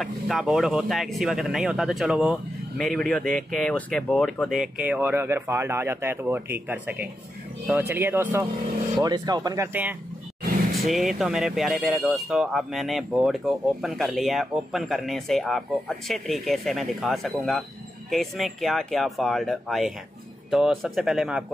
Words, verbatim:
का बोर्ड होता है, किसी वक्त नहीं होता, तो चलो वो मेरी वीडियो देख के उसके बोर्ड को देख के और अगर फॉल्ट आ जाता है तो वो ठीक कर सकें। तो चलिए दोस्तों बोर्ड इसका ओपन करते हैं जी। तो मेरे प्यारे प्यारे दोस्तों अब मैंने बोर्ड को ओपन कर लिया है। ओपन करने से आपको अच्छे तरीके से मैं दिखा सकूँगा कि इसमें क्या क्या फॉल्ट आए हैं। तो सबसे पहले मैं आपको